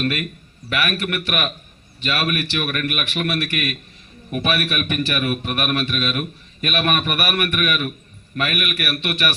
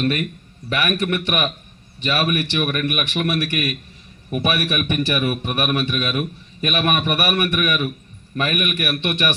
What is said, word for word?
Bank మిత్ర జాబులు ఇచ్చి ఒక రెండు లక్షల మందికి ఉపాధి కల్పించారు ప్రధానమంత్రి గారు. ఇలా మన ప్రధానమంత్రి గారు మహిళలకు ఎంతో చేస్తారు.